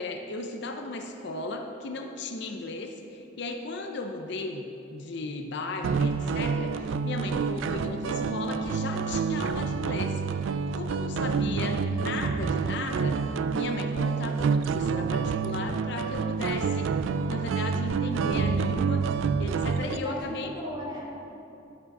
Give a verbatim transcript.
eu estudava numa escola que não tinha inglês, e aí quando eu mudei de bairro, etcétera, minha mãe me colocou em outra escola que já tinha aula de inglês. Como eu não sabia nada de nada, minha mãe me contratou uma professora particular para que eu pudesse, na verdade, entender a língua, etcétera. E eu acabei